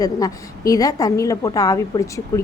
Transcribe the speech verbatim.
இதை தண்ணியில் போட்டு ஆவி பிடிச்சி குடி